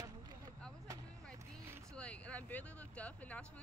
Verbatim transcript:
I was like doing my thing, so like, and I barely looked up, and that's when